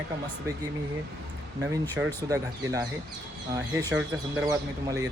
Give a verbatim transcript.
का मस्तपैकी मी हे नवीन शर्टसुद्धा घातलेलं आहे. हे शर्टच्या संदर्भात मी तुम्हाला